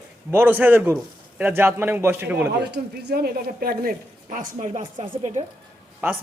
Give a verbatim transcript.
বড় সাইজের গরু, এটা জাত মানে বয়সটা একটু বলে দিন। হলস্টাইন ফ্রিজিয়ান, এটা একটা প্রেগন্যান্ট, পাঁচ মাস বাচ্চা আছে পেটে।